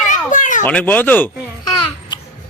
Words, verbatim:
অনেক বড় তো?